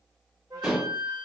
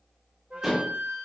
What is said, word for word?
(no speech)